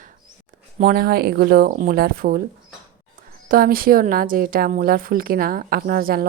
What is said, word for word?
মনে হয় এগুলো মূলার ফুল, তো আমি শিওর না যে এটা মূলার ফুল কিনা। আপনারা জানলে